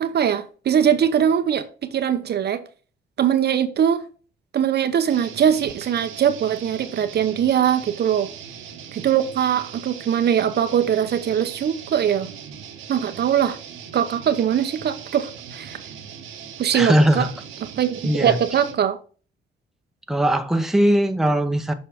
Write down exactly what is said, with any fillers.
apa ya? Bisa jadi kadang kamu punya pikiran jelek, temennya itu teman-temannya itu sengaja sih, sengaja buat nyari perhatian dia gitu loh. Gitu loh Kak. Aduh gimana ya? Apa aku udah rasa jealous juga ya? Ah nggak tahu lah. Kak kakak gimana sih Kak? Aduh pusing aku Kak. Apa ya ke Iya, kakak? kalau aku sih kalau misal